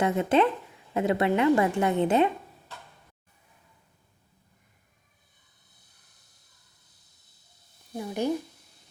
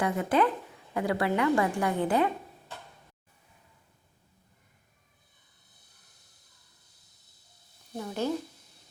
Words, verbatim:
ಗೊತ್ತಾಗುತ್ತೆ ಅದರ ಬಣ್ಣ ಬದಲಾಗಿದೆ. ನೋಡಿ